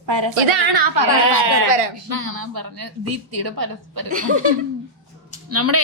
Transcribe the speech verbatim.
ഇതാണ് ആ പറഞ്ഞ ദീപ്തിയുടെ പരസ്പരം. നമ്മുടെ